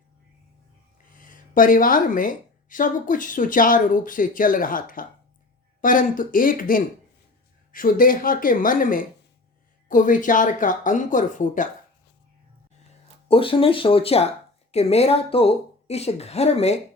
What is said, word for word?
परिवार में सब कुछ सुचारू रूप से चल रहा था, परंतु एक दिन सुदेहा के मन में कुविचार का अंकुर फूटा। उसने सोचा कि मेरा तो इस घर में